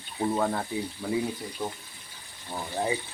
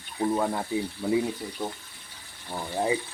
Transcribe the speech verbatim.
kuluan natin. Malinis ito. Alright.